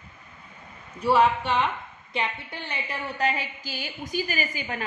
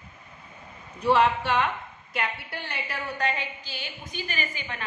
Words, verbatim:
जो आपका capital letter होता है के, उसी तरह से बना